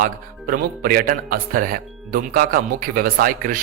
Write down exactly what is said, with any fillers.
प्रमुख पर्यटन स्थल है। दुमका का मुख्य व्यवसाय कृषि